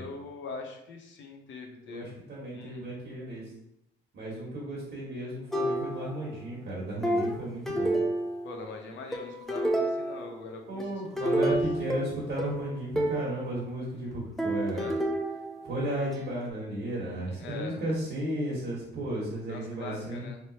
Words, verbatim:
Eu acho que sim, teve, Eu acho que teve. também teve Uhum. Black Erased. Mas um que eu gostei mesmo foi, foi do Armandinho, cara. Da Armandinho foi muito bom. Pô, da Magia é maneiro, eu não escutava muito assim não, agora eu comecei a Pô, escutar quando eu era mais. pequeno eu escutava Armandinho pra caramba, as músicas tipo, pô, era Folha de Bananeira, essas É, músicas assim, essas, pô, essas é aí umas que vai clássicas, assim. né?